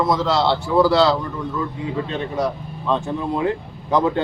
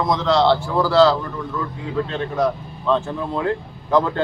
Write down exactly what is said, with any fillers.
మొదట ఆ చివరిదా ఉన్నటువంటి రోడ్డుని పెట్టారు ఇక్కడ చంద్రమౌళి కాబట్టి